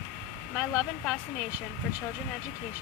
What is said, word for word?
My love and fascination for children's education